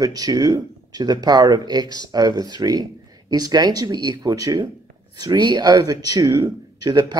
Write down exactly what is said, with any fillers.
over two to the power of x over three is going to be equal to three over two to the power